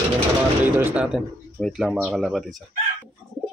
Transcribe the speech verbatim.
Yan sa mga traders natin. Wait lang mga kalapatids.